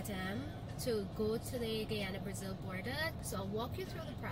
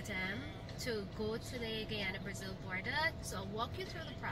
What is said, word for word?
them to go to the Guyana-Brazil border. So I'll walk you through the process.